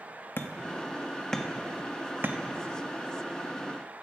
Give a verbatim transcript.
(no speech)